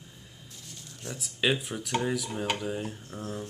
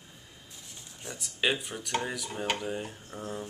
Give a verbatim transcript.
That's it for today's mail day. Um,